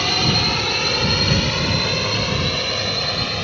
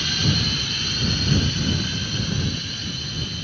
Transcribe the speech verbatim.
(no speech)